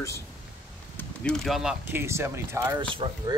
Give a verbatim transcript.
New Dunlop K seventy tires, front and rear.